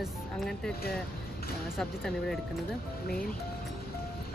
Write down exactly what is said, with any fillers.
അങ്ങനത്തെ ഒക്കെ സബ്ജക്റ്റാണ് ഇവിടെ എടുക്കുന്നത്. മെയിൻ